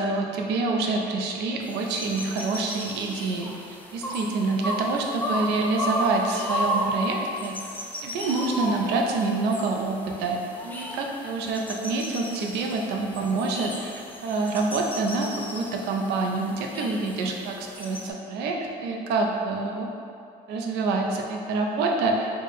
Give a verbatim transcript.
Вот тебе уже пришли очень хорошие идеи. Действительно, для того, чтобы реализовать в своем проекте, тебе нужно набраться немного опыта. И, как ты уже подметил, тебе в этом поможет э, работа на какую-то компанию, где ты увидишь, как строятся проекты, как э, развивается эта работа,